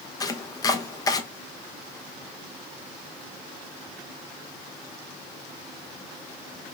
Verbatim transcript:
(no speech)